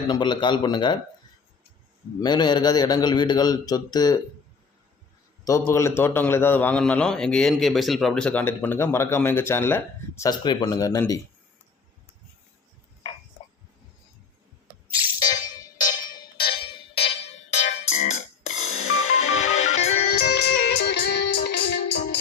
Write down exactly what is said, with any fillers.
நம்பரில் கால் பண்ணுங்கள். மேலும் யாருக்காவது இடங்கள், வீடுகள், சொத்து, தோப்புகள், தோட்டங்கள் ஏதாவது வாங்கினாலும் எங்கள் ஏஎன்கே பைசல் ப்ராப்பர்ட்டிஸை கான்டாக்ட் பண்ணுங்கள். மறக்காமல் எங்கள் சேனலை சப்ஸ்கிரைப் பண்ணுங்கள். நன்றி.